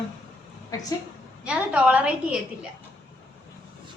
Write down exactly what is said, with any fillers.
പക്ഷെ ഞാൻ ടോളറേറ്റ് ചെയ്യത്തില്ല.